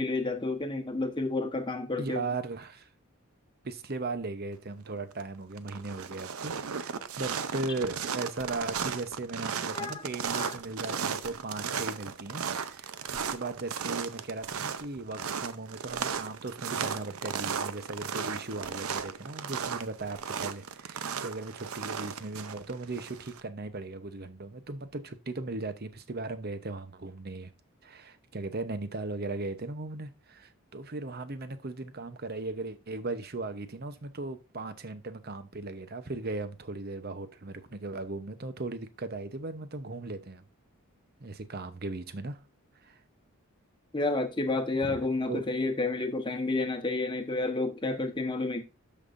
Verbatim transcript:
ले जाते हो कि नहीं, मतलब सिर्फ वर्क का काम करते हो? यार पिछले बार ले गए थे हम, थोड़ा टाइम हो गया, महीने हो गए अब तो। बट ऐसा रहा कि जैसे मैंने आपको बताया ना पेड लीव में मिल जाती है तो पाँच पे ही मिलती हैं। उसके बाद जैसे मैं कह रहा था कि वर्क फ्रॉम होम में तो हमें काम तो उसमें भी करना पड़ता है बीच में, जैसे अगर कोई इशू आ गया दे रहे थे ना जैसे मैंने बताया आपको पहले, तो अगर मैं छुट्टी के बीच में भी हूँ तो मुझे इशू ठीक करना ही पड़ेगा कुछ घंटों में। तो मतलब छुट्टी तो मिल जाती है। पिछली बार हम गए थे वहाँ घूमने, क्या कहते हैं नैनीताल वगैरह गए थे ना घूमने, तो फिर वहाँ भी मैंने कुछ दिन काम करा ही। अगर एक बार इशू आ गई थी ना उसमें तो पाँच छः घंटे में काम पे लगे रहा। फिर गए हम थोड़ी देर बाद होटल में रुकने के बाद घूमने, तो थोड़ी दिक्कत आई थी, पर मतलब घूम लेते हैं हम ऐसे काम के बीच में ना। यार अच्छी बात है यार, घूमना तो तो चाहिए, फैमिली को टाइम भी देना चाहिए। नहीं तो यार लोग क्या करते हैं मालूम है,